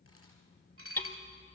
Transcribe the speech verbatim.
(no speech)